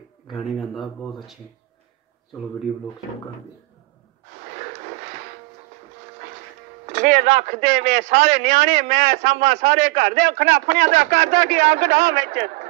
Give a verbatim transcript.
गाने गांदा बहुत अच्छे। चलो वीडियो ब्लॉग शुरू कर दे। वे रख दे वे सारे न्याणे मैं सामा सारे घर दे अखना अपने दा करदा कि अग डाह विच